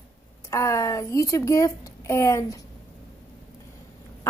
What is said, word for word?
uh, YouTube gift, and